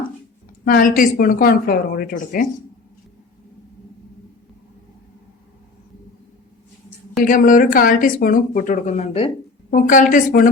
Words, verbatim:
നാല് teaspoon cornflour കൂടി ഇട്ട് കൊടുക്കുക. ഇതിലേക്ക് നമ്മളൊരു കാൽ ടീസ്പൂൺ ഉപ്പ് ഇട്ട് കൊടുക്കുന്നുണ്ട്. മുക്കാൽ ടീസ്പൂൺ